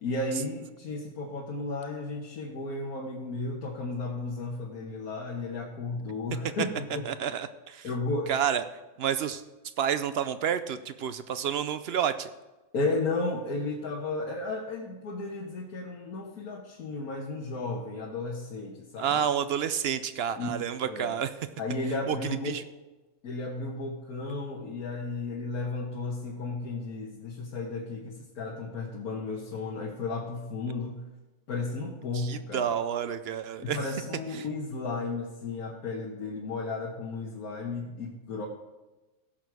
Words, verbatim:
E aí tinha esse hipopótamo lá e a gente chegou, eu e um amigo meu, tocamos na busanfa dele lá e ele acordou. Eu vou. Cara, mas os, os pais não estavam perto? Tipo, você passou no, no filhote. É, não, ele tava. Era- ele poderia dizer que era um, não filhotinho, mas um jovem, adolescente, sabe? Ah, um adolescente, caramba, Isso, é. cara. Aí ele Pô, abriu aquele o bicho. bo- ele abriu o bocão e aí ele levantou assim, como quem diz, deixa eu sair daqui que esses caras estão perturbando meu sono. Aí foi lá pro fundo, parecendo um Que porco, da cara. hora, cara. E parece um, um slime, assim, a pele dele molhada como um slime e grossa.